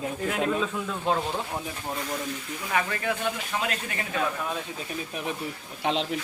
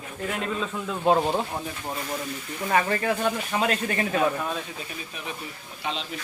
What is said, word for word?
এটা নিবিল সুন্দর বড় বড় অনেক বড় বড় মিটি কোন আগ্রহী কেউ আছে আপনি খামারে এসে দেখে নিতে পারবেন খামারে এসে দেখে নিতে হবে দুই কালার